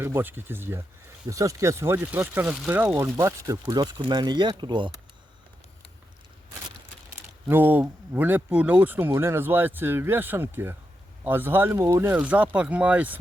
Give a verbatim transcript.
Грибочки якісь є. І все ж таки я сьогодні трошки назбирав, вон бачите, в кульочку в мене є тут. Ну, вони по-научному вони називаються вішанки, а загально вони запах мають.